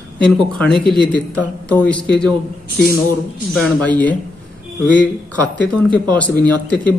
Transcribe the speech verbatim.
इनको खाने के लिए देता तो इसके जो तीन और बहन भाई है वे खाते तो उनके पास भी नहीं आते थे।